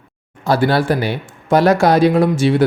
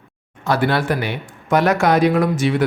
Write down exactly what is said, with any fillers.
അതിനാൽ തന്നെ പല കാര്യങ്ങളും ജീവിതത്തിൽ